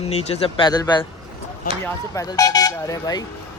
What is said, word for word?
नीचे से पैदल पैदल हम यहाँ से पैदल पैदल जा रहे हैं भाई।